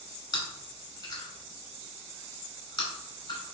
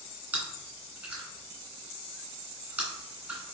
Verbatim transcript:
(no speech)